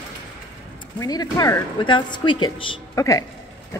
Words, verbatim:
We need a card without squeakage. Okay.